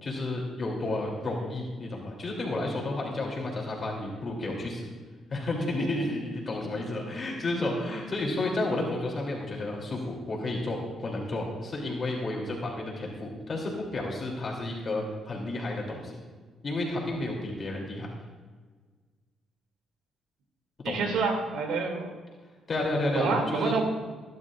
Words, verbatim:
就是有多容易，你懂吗？就是对我来说的话，你叫我去卖叉叉饭，你不如给我去死。你你你懂什么意思吗？就是说，所以所以在我的工作上面，我觉得舒服，我可以做，我能做，是因为我有这方面的天赋，但是不表示它是一个很厉害的东西，因为它并没有比别人厉害。的确是啊，对对对啊对啊对啊，就是。